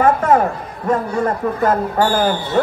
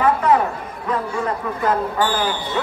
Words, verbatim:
batal yang dilakukan oleh